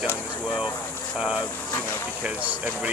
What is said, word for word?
done as well, uh, you know, because everybody